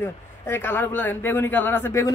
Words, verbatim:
এই কালারগুলো বেগুনি কালার আছে, বেগুনি